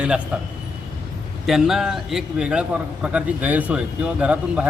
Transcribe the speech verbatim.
असतात त्यांना एक वेगळ्या प्रकारची गैरसोय किंवा घरातून बाहेर